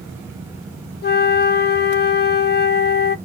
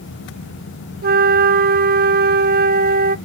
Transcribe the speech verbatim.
(no speech)